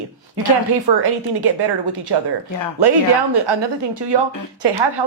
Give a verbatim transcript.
You yeah. can't pay for anything to get better with each other. Yeah. Lay yeah. down the, another thing too, y'all, to have health